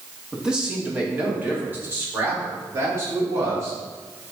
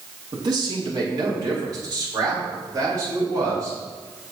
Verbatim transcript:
But this seemed to make no difference to Scrapper. That is who it was.